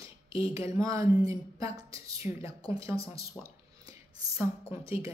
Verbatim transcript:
et également un impact sur la confiance en soi, sans compter également